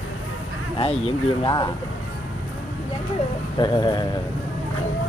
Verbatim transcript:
Đấy, diễn viên đó.